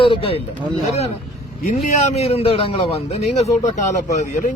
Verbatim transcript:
இருக்க இல்ல. இந்தியா இருந்த இடங்களை வந்து நீங்க சொல்ற கால பகுதியில